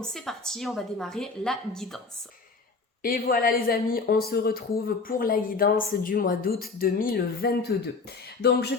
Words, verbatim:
C'est parti, on va démarrer la guidance. Et voilà les amis, on se retrouve pour la guidance du mois d'août deux mille vingt-deux. Donc je